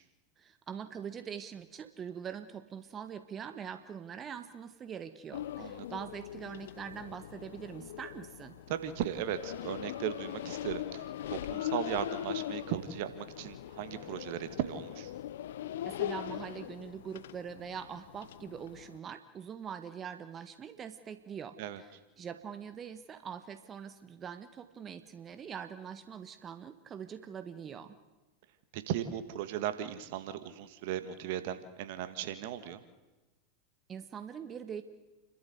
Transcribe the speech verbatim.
Ama kalıcı değişim için duyguların toplumsal yapıya veya kurumlara yansıması gerekiyor. Anladım. Bazı etkili örneklerden bahsedebilirim, ister misin? Tabii ki, evet. Örnekleri duymak isterim. Toplumsal yardımlaşmayı kalıcı yapmak için hangi projeler etkili olmuş? Mesela mahalle gönüllü grupları veya ahbap gibi oluşumlar uzun vadeli yardımlaşmayı destekliyor. Evet. Japonya'da ise afet sonrası düzenli toplum eğitimleri yardımlaşma alışkanlığını kalıcı kılabiliyor. Peki bu projelerde insanları uzun süre motive eden en önemli şey ne oluyor? İnsanların bir